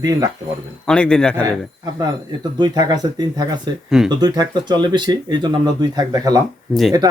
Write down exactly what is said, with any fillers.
দিন রাখতে পারবেন, অনেক দিন রাখা যাবে। আপনার এটা দুই থাক আছে, তিন থাক আছে, তো দুই থাক তো চলে বেশি, এই জন্য আমরা দুই থাক দেখালাম। এটা